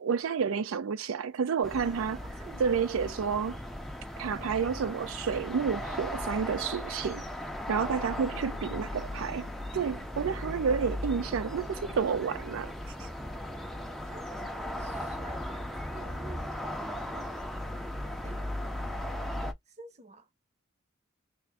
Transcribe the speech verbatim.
我现在有点想不起来，可是我看他这边写说，卡牌有什么水木火三个属性，然后大家会去比那个牌。对，我觉得好像有点印象，那个是怎么玩啊？是什么？